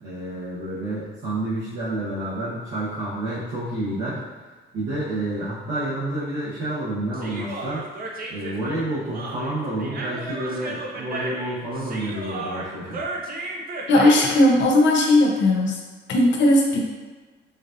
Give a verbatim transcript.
Eee, böyle sandviçlerle beraber çay kahve çok iyi gider. Bir de eee, hatta yanımıza bir de şey alalım ne So you are olmazsa eee, voleybol topu falan da thirteen fifty-one. alalım. Let's Belki go. böyle Skip open voleybol deck. falan See oynarız you orada baş are başa. thirteen Ya fifty. aşkım o zaman şey yapıyoruz. Pinterest